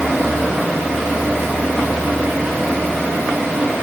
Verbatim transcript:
(no speech)